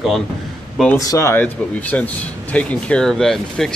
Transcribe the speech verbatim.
on both sides, but we've since taken care of that and fixed